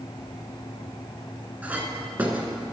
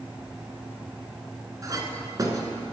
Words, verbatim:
(no speech)